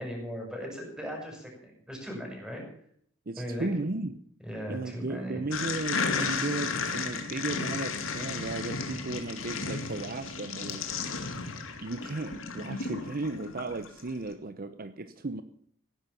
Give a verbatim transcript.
anymore, but it's the ads are sickening. There's too many, right? It's too many. Yeah, and like too they, many. They make it like, like, do like, like they get mad at porn, right? When people and like they like harass them, but like you can't watch the game without like seeing it like a, like it's too much.